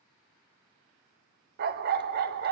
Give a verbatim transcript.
(no speech)